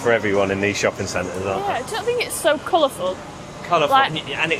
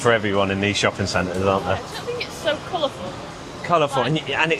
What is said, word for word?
for everyone in these shopping centres, aren't there? I don't think it's so colourful. Colourful, like, and, and it